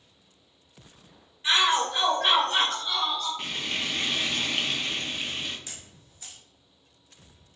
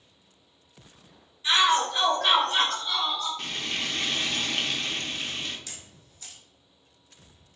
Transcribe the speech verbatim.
Ow, ow, ow, ow, ow, ow.